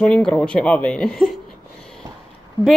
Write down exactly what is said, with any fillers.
un incrocio, va bene.